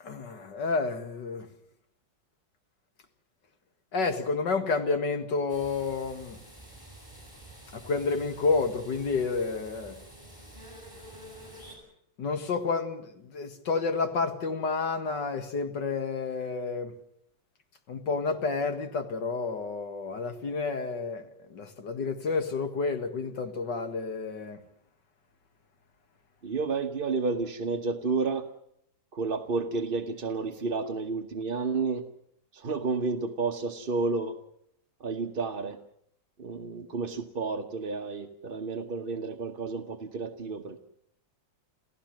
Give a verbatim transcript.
Eh, eh, secondo me è un cambiamento a cui andremo incontro, quindi eh, non so quando togliere la parte umana è sempre un po' una perdita, però alla fine la, stra- la direzione è solo quella, quindi tanto vale. Io vecchio a livello di sceneggiatura, con la porcheria che ci hanno rifilato negli ultimi anni, sono convinto possa solo aiutare mm, come supporto le A I, per almeno per rendere qualcosa un po' più creativo, per